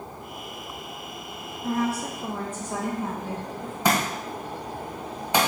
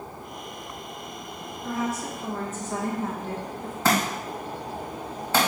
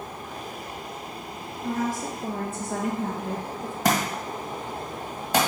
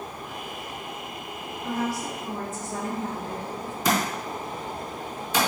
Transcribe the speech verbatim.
Perhaps at Florence is uninhabited.